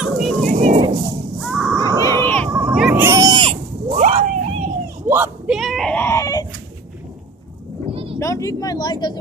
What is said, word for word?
You're an idiot! Whoop! There it is! Don't think my light doesn't